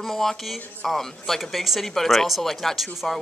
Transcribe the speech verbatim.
Milwaukee, um, like a big city, but it's right. also like not too far away.